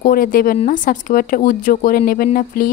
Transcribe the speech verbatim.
করে দেবেন না, সাবস্ক্রাইবারটা উইথড্র করে নেবেন না প্লিজ।